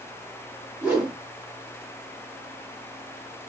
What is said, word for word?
(no speech)